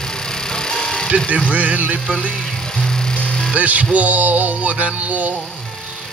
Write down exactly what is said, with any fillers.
Did they really believe this war would end wars?